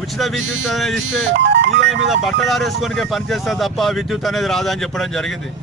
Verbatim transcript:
ఉచిత విద్యుత్ అనేది ఇస్తే ఈగల మీద బట్టలు ఆరేసుకోనికే పనిచేస్తారు తప్ప విద్యుత్ అనేది రాదని చెప్పడం జరిగింది.